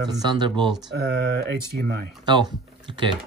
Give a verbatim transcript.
Um, the Thunderbolt. Uh, H D M I. Oh, okay.